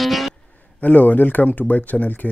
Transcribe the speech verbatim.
Hello and welcome to Bike Channel Kenya.